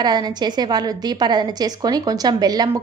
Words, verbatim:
ఆరాధన చేసేవాళ్ళు దీపారాధన చేసుకొని కొంచెం బెల్లం